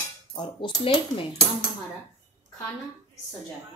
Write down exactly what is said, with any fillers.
और उस प्लेट में हम हमारा खाना सजाएं।